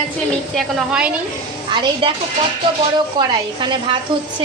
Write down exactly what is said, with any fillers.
আছে, মিক্সি এখনো হয়নি। আর এই দেখো কত বড় কড়াই, এখানে ভাত হচ্ছে।